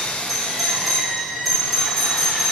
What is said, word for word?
(no speech)